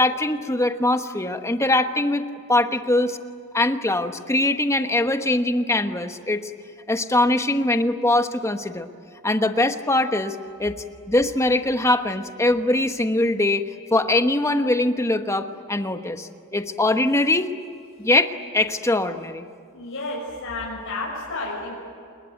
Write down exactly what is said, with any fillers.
Acting through the atmosphere, interacting with particles and clouds, creating an ever changing canvas. It's astonishing when you pause to consider. And the best part is, it's this miracle happens every single day for anyone willing to look up and notice. It's ordinary, yet extraordinary. Yes, and that's the ultimate.